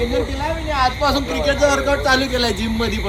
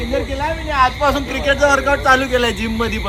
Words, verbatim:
आजपासून क्रिकेटचा वर्कआउट चालू केलाय जिम मध्ये.